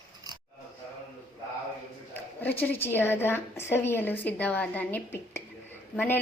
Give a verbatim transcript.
ರುಚಿ ರುಚಿಯಾದ ಸವಿಯಲು ಸಿದ್ಧವಾದ ನಿಪ್ಪಿಟ್ಟು ಮನೆ